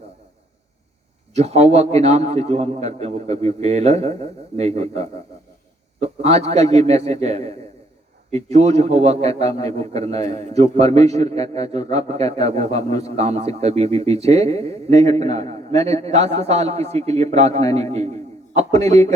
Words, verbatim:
जो हवा के नाम से जो हम करते हैं वो कभी फेल नहीं होता। तो आज का ये मैसेज है कि जो जो हवा कहता है हमने वो करना है, जो परमेश्वर कहता है, जो रब कहता है वो हमने उस काम से कभी भी पीछे नहीं हटना। मैंने दस साल किसी के लिए प्रार्थना नहीं की, अपने लिए